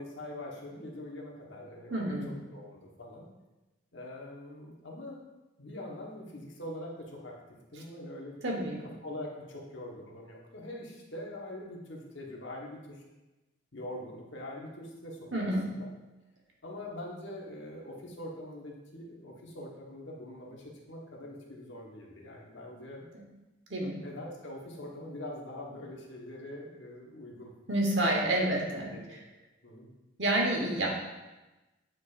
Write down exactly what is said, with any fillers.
Mesai başlıyordu, gece uyuyana kadar Hı hı. çok yoğundu falan. Emm, ama bir yandan fiziksel olarak da çok aktiftim. Hani, öyle Tabii. kafa olarak da çok yorgunluğum yoktu. Her işte ayrı bir tür tecrübe, ayrı bir tür yorgunluk ve ayrı bir tür stres Hı oluyor hı. aslında. Ama bence, eee, ofis ortamındaki ofis ortamında bununla başa çıkmak kadar hiçbiri zor değildi. Yani bence Değil mi? nedense ofis ortamı biraz daha böyle şeylere, eee, uygun. Müsait, elbette. Hı hı. Yani, ya